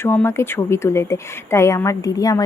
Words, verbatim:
আমাকে ছবি তুলে দেয়। তাই আমার দিদি আমার